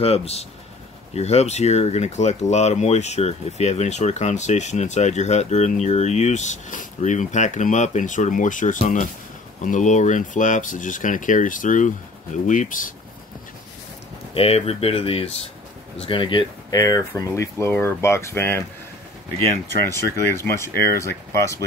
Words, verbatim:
hubs. Your hubs here are going to collect a lot of moisture. If you have any sort of condensation inside your hut during your use, or even packing them up, any sort of moisture that's on the on the lower end flaps, it just kind of carries through. It weeps. Every bit of these is going to get air from a leaf blower, box fan. Again, trying to circulate as much air as I possibly